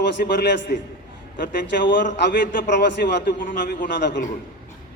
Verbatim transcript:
प्रवासी भरले असते तर त्यांच्यावर अवैध प्रवासी वाहतूक म्हणून आम्ही गुन्हा दाखल करू.